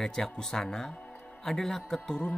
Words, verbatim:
Raja Kusana adalah keturunan